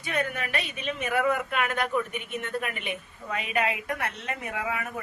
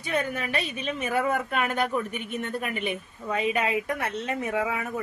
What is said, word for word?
വരുന്നുണ്ട്. ഇതിൽ മിറർ വർക്കാണ് ഇതാ കൊടുത്തിരിക്കുന്നത്, കണ്ടില്ലേ? വൈഡ് ആയിട്ട് നല്ല മിററാണ്